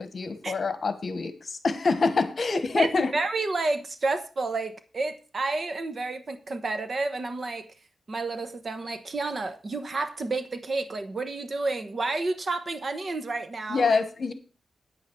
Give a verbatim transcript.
with you for a few weeks. It's very like stressful. Like it's, I am very competitive and I'm like, my little sister, I'm like, Kiana, you have to bake the cake. Like, what are you doing? Why are you chopping onions right now? Yes.